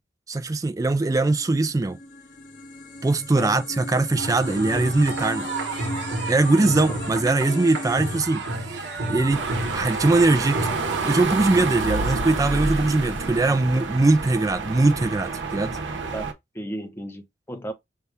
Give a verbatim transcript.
Só que, tipo assim, ele, é um, ele era um suíço, meu. Posturado, assim, com a cara fechada. Ele era ex-militar, meu. Ele era gurizão, mas era ex-militar, e, tipo assim, ele, ah, ele tinha uma energia que eu tinha um pouco de medo dele, eu respeitava ele, mas eu tinha um pouco de medo. Tipo, ele era mu- muito regrado, muito regrado, tá ligado? Tá, peguei, entendi. Pô, tá.